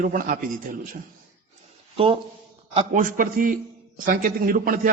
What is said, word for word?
નિરૂપણ આપી દીધેલું છે। તો આ કોષ પરથી સાંકેતિક નિરૂપણ થયા